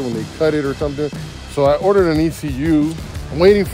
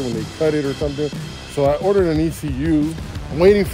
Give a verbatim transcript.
when they cut it or something. So I ordered an E C U. I'm waiting for